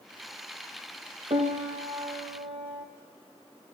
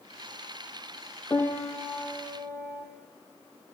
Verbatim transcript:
(no speech)